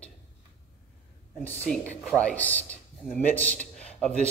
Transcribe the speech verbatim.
and seek Christ in the midst of this